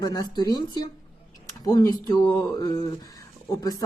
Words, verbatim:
На сторінці повністю описати